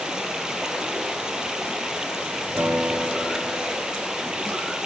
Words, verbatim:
(no speech)